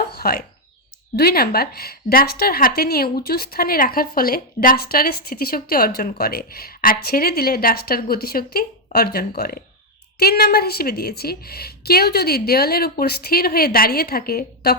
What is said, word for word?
হয়। দুই number, duster হাতে নিয়ে উঁচু স্থানে রাখার ফলে ডাস্টারের স্থিতিশক্তি অর্জন করে, আর ছেড়ে দিলে ডাস্টার গতিশক্তি অর্জন করে। তিন নাম্বার হিসেবে দিয়েছি, কেউ যদি দেওয়ালের উপর স্থির হয়ে দাঁড়িয়ে থাকে তখন